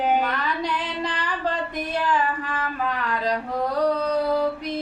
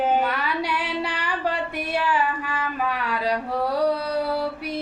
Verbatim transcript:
माने ना बतिया हमार हो।